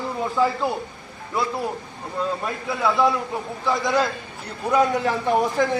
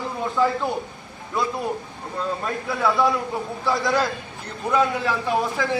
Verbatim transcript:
ವರ್ಷಾಯಿತು. ಇವತ್ತು ಮೈಕಲ್ಲಿ ಅದಾನು ಕೂಗ್ತಾ ಇದ್ದಾರೆ. ಈ ಕುರಾನ್ನಲ್ಲಿ ಅಂತ ಹೊಸೇನೆ